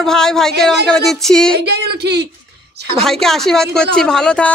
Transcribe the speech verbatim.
ভাই ভাইকে রং করে দিচ্ছি, ভাইকে আশীর্বাদ করছি, ভালো থাক।